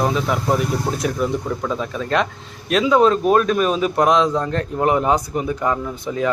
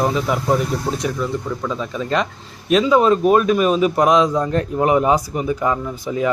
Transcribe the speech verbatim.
வந்து தற்போதைக்கு பிடிச்சிருக்கிறது வந்து குறிப்பிடத்தக்கதுங்க. எந்த ஒரு கோல்டுமே வந்து பெறாததாங்க இவ்வளோ லாஸுக்கு வந்து காரணம்னு சொல்லி